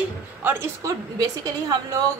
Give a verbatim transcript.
और इसको बेसिकली हम लोग